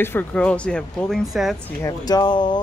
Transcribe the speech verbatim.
For girls, you have bowling sets, you have dolls.